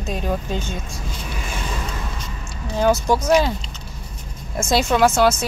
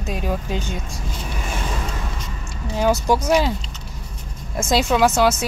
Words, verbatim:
Eu acredito. É, aos poucos é. Essa informação assim